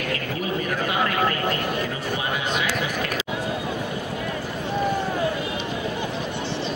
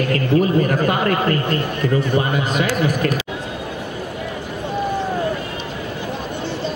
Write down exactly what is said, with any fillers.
लेकिन गोल में रफ्तार इतनी थी कि लोग बानर शायद उसके